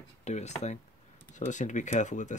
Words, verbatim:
do its thing. So I just need to be careful with this.